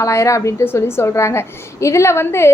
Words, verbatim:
நாலாயிரம் அப்படின்ட்டு சொல்லி சொல்கிறாங்க. இதில் வந்து